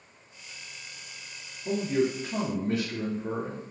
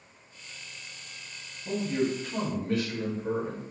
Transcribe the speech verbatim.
"Hold your tongue, Mister Inverin.